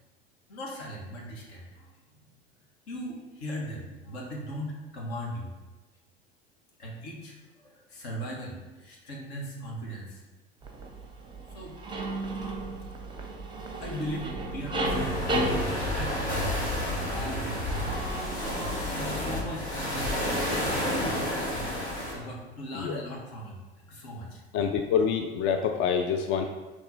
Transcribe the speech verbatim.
Not silent, but distant. You hear them, but they don't command you. And each survival strengthens confidence. So I believe in peer pressure. So much I got to learn a lot from him. Like, so much. And before we wrap up, I just want